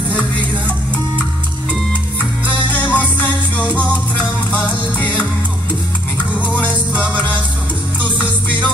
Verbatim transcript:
(no speech)